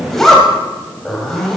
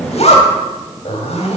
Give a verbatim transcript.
(no speech)